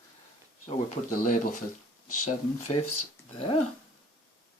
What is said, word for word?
So we put the label for seven fifths there.